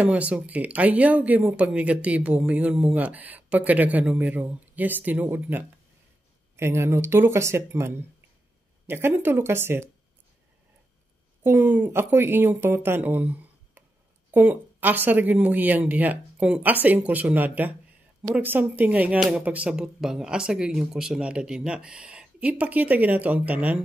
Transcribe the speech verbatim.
Mga suki, ayaw gyud mo pag negatibo, mingon mo nga pagkada ka numero. Yes, tinuod na. Kaya nga no, tulo ka set man. Ya ka na tulo ka set. Kung ako'y inyong pangutanon, kung asa rin mo hiyang diha, kung asa yung kursunada, murag something nga nga nga pagsabot ba, nga asa rin yung kursunada din na, ipakita ginato ang tanan.